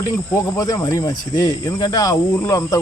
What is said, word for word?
voting పోకపోతే మరీ మంచిది, ఎందుకంటే ఆ ఊర్లో అంతా